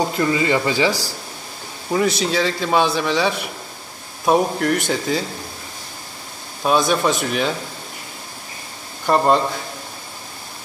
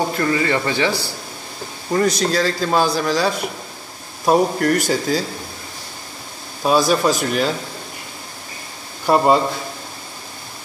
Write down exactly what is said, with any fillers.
Tavuk türü yapacağız. Bunun için gerekli malzemeler: tavuk göğüs eti, taze fasulye, kabak,